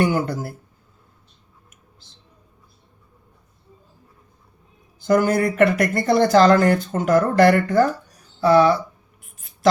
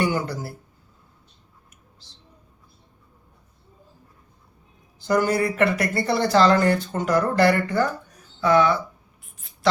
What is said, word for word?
ఉంటుంది. సో మీరు ఇక్కడ టెక్నికల్గా చాలా నేర్చుకుంటారు. డైరెక్ట్గా